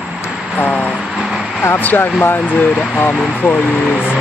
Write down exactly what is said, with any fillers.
uh, abstract-minded um, employees